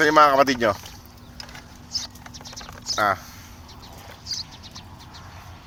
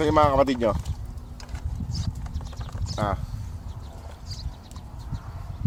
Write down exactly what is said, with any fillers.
yung mga kapatid nyo? Ah